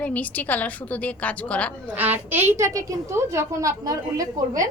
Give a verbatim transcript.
মিষ্টি কালার সুতো দিয়ে কাজ করা। আর এইটাকে কিন্তু যখন আপনার উল্লেখ করবেন